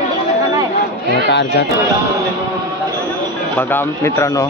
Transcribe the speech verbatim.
car जात बघा मित्रांनो,